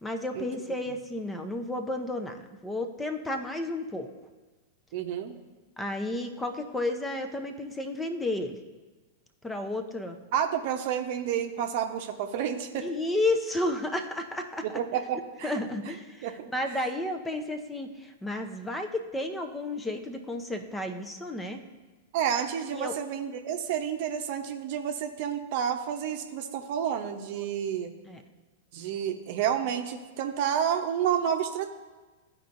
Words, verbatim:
Mas eu pensei Entendi. assim, não, não vou abandonar, vou tentar mais um pouco. Uhum. Aí, qualquer coisa, eu também pensei em vender ele para outro. Ah, tu pensou em vender e passar a bucha para frente? Isso! Mas daí eu pensei assim, mas vai que tem algum jeito de consertar isso, né? É, antes de E você eu, vender, seria interessante de você tentar fazer isso que você está falando, de, é, de realmente tentar uma nova estratégia.